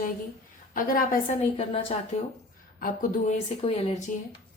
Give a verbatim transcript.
जाएगी। अगर आप ऐसा नहीं करना चाहते हो, आपको धुएं से कोई एलर्जी है,